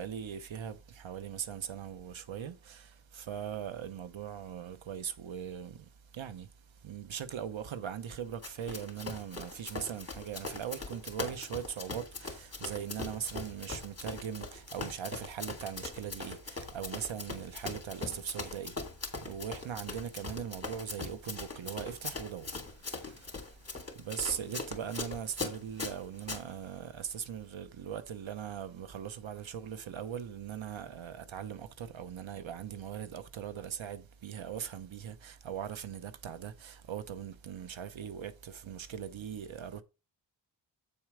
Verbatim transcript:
بقالي فيها حوالي مثلا سنة وشوية، فالموضوع كويس، ويعني بشكل او باخر بقى عندي خبرة كفاية ان انا ما فيش مثلا حاجة. انا في الاول كنت بواجه شوية صعوبات، زي ان انا مثلا مش مترجم او مش عارف الحل بتاع المشكلة دي ايه، او مثلا الحل بتاع الاستفسار ده ايه. واحنا عندنا كمان الموضوع زي اوبن بوك اللي هو افتح ودور. بس قدرت بقى ان انا استغل او ان انا استثمر الوقت اللي انا بخلصه بعد الشغل في الاول، ان انا اتعلم اكتر، او ان انا يبقى عندي موارد اكتر اقدر اساعد بيها او افهم بيها، او اعرف ان ده بتاع ده. اه طب انت مش عارف ايه، وقعت في المشكلة دي اروح